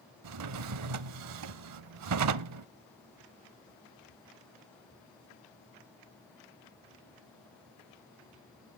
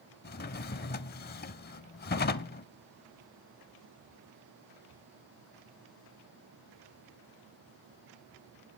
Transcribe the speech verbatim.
(no speech)